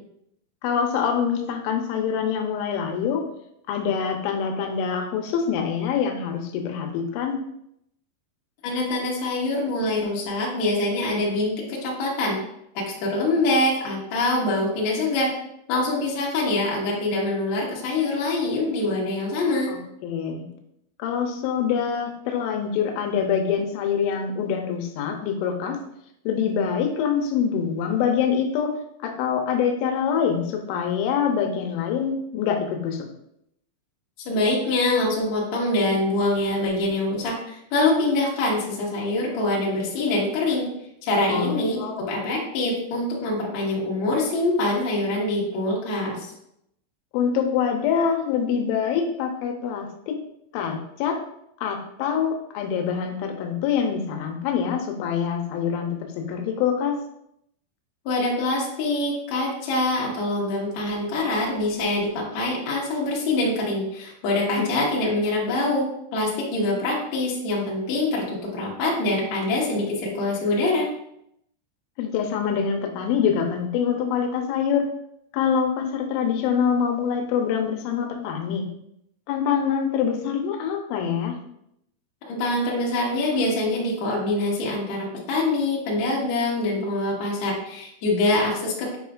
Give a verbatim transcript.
Kalau soal memisahkan sayuran yang mulai layu, ada tanda-tanda khusus nggak ya yang harus diperhatikan? Tanda-tanda sayur mulai rusak biasanya ada bintik kecoklatan, tekstur lembek, atau bau tidak segar. Langsung pisahkan ya agar tidak menular ke sayur lain di wadah yang sama. Oke. Kalau sudah terlanjur ada bagian sayur yang udah rusak di kulkas, lebih baik langsung buang bagian itu atau ada cara lain supaya bagian lain nggak ikut busuk? Sebaiknya langsung potong dan buang ya bagian yang rusak, lalu pindahkan sisa sayur ke wadah bersih dan kering. Cara ini cukup Oh, efektif untuk memperpanjang umur simpan sayuran di kulkas. untuk wadah lebih baik pakai plastik, kaca, atau ada bahan tertentu yang disarankan ya supaya sayuran tetap segar di kulkas? Wadah plastik, kaca, atau logam tahan karat bisa ya dipakai asal bersih dan kering. Wadah kaca tidak menyerap bau. Plastik juga praktis, yang penting tertutup rapat dan ada sedikit sirkulasi udara. Kerjasama dengan petani juga penting untuk kualitas sayur. Kalau pasar tradisional mau mulai program bersama petani, tantangan terbesarnya apa ya? Tantangan terbesarnya biasanya di koordinasi antara petani, pedagang, dan pengelola pasar. Juga akses ke